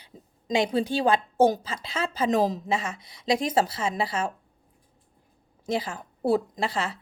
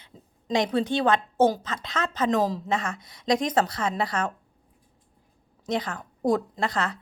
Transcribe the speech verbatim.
ในพื้นที่วัดองค์พระธาตุพนมนะคะและที่สำคัญนะคะเนี่ยค่ะอุดนะคะ